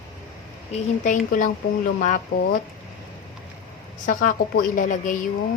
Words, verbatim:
Hihintayin ko lang pong lumapot. Saka ko po ilalagay yung